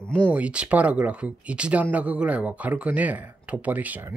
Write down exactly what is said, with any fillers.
もういちパラグラフ、いち段落ぐらいは軽くね、突破できちゃうよね。